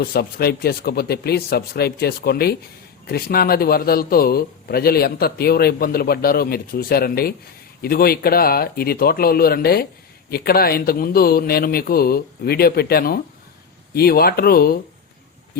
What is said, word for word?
Subscribe చేసుకోకపోతే please subscribe చేసుకోండి. కృష్ణానది వరదలతో ప్రజలు ఎంత తీవ్ర ఇబ్బందులు పడ్డారో మీరు చూశారండి. ఇదిగో ఇక్కడ ఇది తోటలవల్లూరు అండి. ఇక్కడ ఇంతకుముందు నేను మీకు వీడియో పెట్టాను. ఈ వాటరు